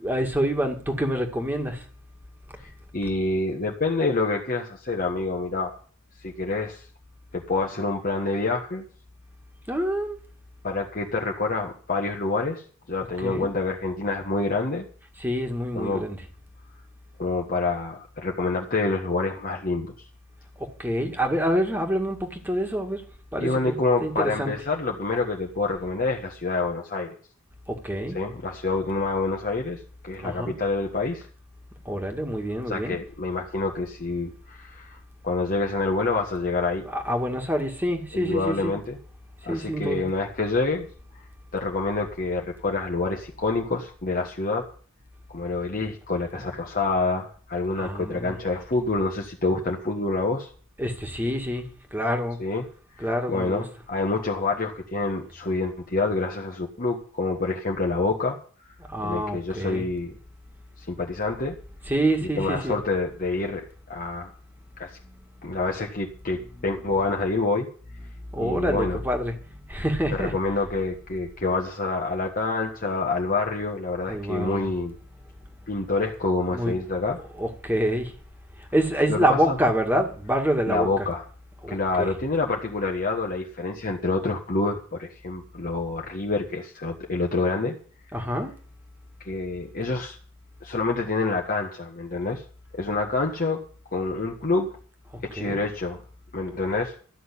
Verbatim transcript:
a eso iban, ¿tú qué me recomiendas? Y depende de lo que quieras hacer, amigo. Mirá, si querés, te puedo hacer un plan de viajes Ah, para que te recorras varios lugares, ya ok. teniendo en cuenta que Argentina es muy grande, Sí, es muy, muy como, grande. como para recomendarte los lugares más lindos. Ok, a ver, a ver, háblame un poquito de eso, a ver, Y parece bueno, y que está como para interesante. empezar, lo primero que te puedo recomendar es la ciudad de Buenos Aires, Ok, ¿sí? La ciudad autónoma de Buenos Aires, que es la ajá, capital del país. órale, muy bien, O muy sea bien. que me imagino que si cuando llegues en el vuelo vas a llegar ahí, A, a Buenos Aires, sí, sí, sí, sí, sí, indudablemente. sí, Así sin que duda. una vez que llegues, te recomiendo que recorras lugares icónicos de la ciudad, como el Obelisco, la Casa Rosada, alguna que otra Ah, cancha de fútbol. No sé si te gusta el fútbol a vos, este sí, sí, claro, ¿sí? claro que me Bueno, gusta. hay muchos barrios que tienen su identidad gracias a su club, como por ejemplo La Boca, en el Ah, que yo ok. soy simpatizante Sí, y sí, tengo sí, la sí. suerte de, de ir a casi las veces que, que tengo ganas de ir voy. Y Órale, qué bueno, padre. te recomiendo que, que- que vayas a, a la cancha, al barrio. La verdad es que Wow. muy pintoresco, como se Muy, dice acá. ok. Es, es Lo que La pasa, Boca, ¿verdad? Barrio de La La Boca. Boca, Ok. claro, tiene la particularidad o la diferencia entre otros clubes, por ejemplo River, que es ot- el otro grande, Ajá. que ellos solamente tienen la cancha, ¿me entendés? Es una cancha con un club Ok. hecho y derecho, ¿me entendés?